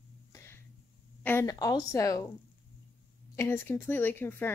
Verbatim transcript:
And also, it has completely confirmed